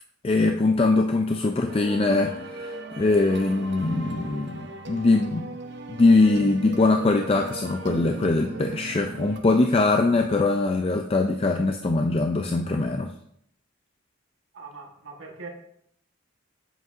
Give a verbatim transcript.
e puntando appunto su proteine eh, di, di, di buona qualità, che sono quelle, quelle del pesce. Un po' di carne, però in realtà di carne sto mangiando sempre meno. Ah, ma, ma perché?